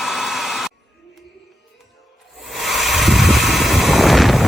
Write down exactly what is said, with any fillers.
(no speech)